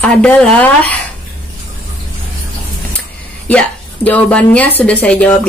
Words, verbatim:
adalah, ya, jawabannya sudah saya jawab